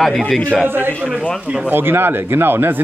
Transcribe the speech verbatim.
Ah, die Dings. Originale, genau. Ne?